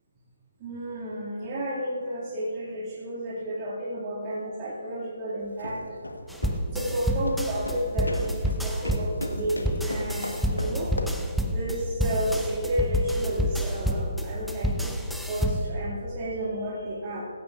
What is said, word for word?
Hmm. Yeah, I mean the sacred rituals that you're talking about and the psychological impact. It's a profound topic that we reflect about daily. And you know, this uh, sacred rituals, uh, I would like to first emphasize on what they are.